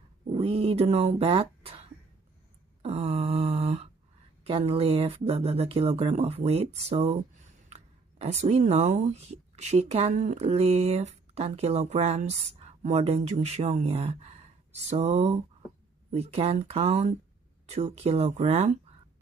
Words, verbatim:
we don't know bat uh, can lift blah blah blah kilogram of weight. So as we know, he, she can lift ten kilograms more than Jungseong, yeah. So we can count two kilogram